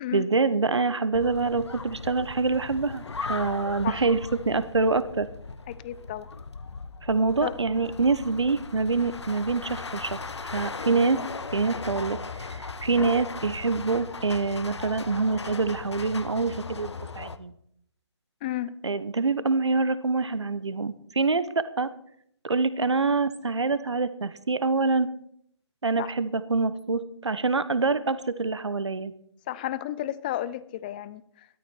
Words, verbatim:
إمم. بالذات بقى يا حبذا بقى لو كنت باشتغل الحاجة اللي باحبها، فده صح. هيبسطني أكتر وأكتر. أكيد طبعًا. فالموضوع طب يعني نسبي ما بين ما بين شخص وشخص، ففي ناس في ناس هاقول لِك، في ناس بيحبّوا آآ مثلًا إن هم يسعدوا اللي حواليهم أوي فكده يبقوا سعيدين. إمم. آآ ده بيبقى معيار رقم واحد عنديهم، في ناس لأ، تقول لِك أنا السعادة سعادة نفسي أولًا، أنا صح. باحب أكون مبسوط عشان أقدر أبسط اللي حواليّا. صح، أنا كنت لسه هاقول لِك كده يعني